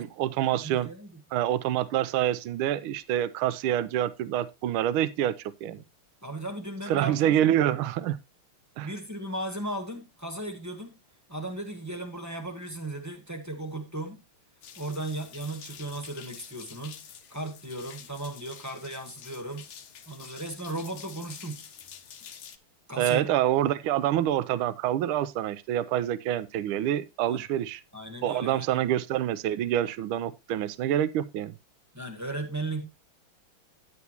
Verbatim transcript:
Otomasyon, e, otomatlar sayesinde işte kasiyerci artık bunlara da ihtiyaç yok yani. Tabii tabii dün ben sıra bize geliyor. Bir sürü bir malzeme aldım. Kasaya gidiyordum. Adam dedi ki gelin buradan yapabilirsiniz dedi. Tek tek okuttum. Oradan yanıt çıkıyor, nasıl ödemek istiyorsunuz? Kart diyorum, tamam diyor. Karda yansıtıyorum. Ondan sonra resmen robotla konuştum. Kasaya. Evet abi, oradaki adamı da ortadan kaldır, al sana işte yapay zeka entegreli alışveriş. Aynen o öyle. Adam sana göstermeseydi gel şuradan okut demesine gerek yok yani. Yani öğretmenlik